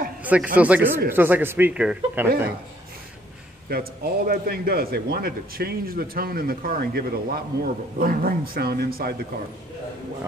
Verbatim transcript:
It's like, so, it's like a, so it's like a speaker kind of yeah. thing. That's all that thing does. They wanted to change the tone in the car and give it a lot more of a ring ring sound inside the car.